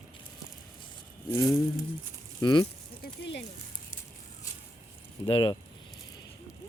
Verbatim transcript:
হুম হুম ধরো